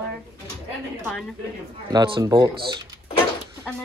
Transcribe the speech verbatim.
Fun. Nuts and bolts.